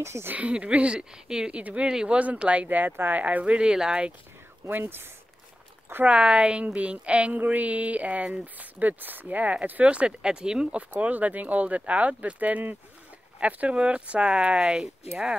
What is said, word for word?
it really, it, it really wasn't like that. I, I really like went crying, being angry, and but yeah, at first at, at him, of course, letting all that out, but then afterwards I yeah